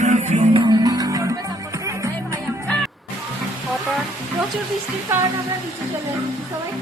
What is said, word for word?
প্রচুর বৃষ্টির কারণে আমরা নিচে চলে এসেছি সবাই।